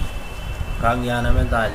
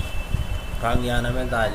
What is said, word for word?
Kagiyaname dahil